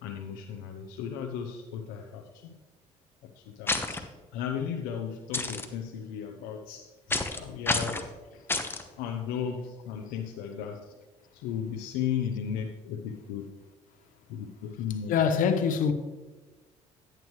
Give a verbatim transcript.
and emotionally. So that's just what I have to add to that. And I believe that we've talked extensively about yeah and jobs and things like that. So we'll be seeing in the next episode. We'll be talking more. Yeah, thank you so